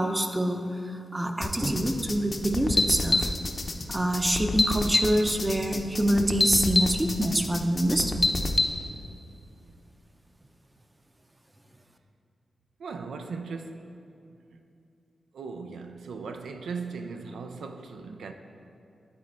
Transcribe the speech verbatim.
allows the uh, attitude to reproduce itself, uh, shaping cultures where humility is seen as weakness rather than wisdom. Well, what's interesting? Oh, yeah. So, what's interesting is how subtle and can